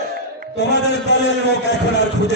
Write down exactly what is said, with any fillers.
তোমাদের দলের লোক এখন আর খুঁজে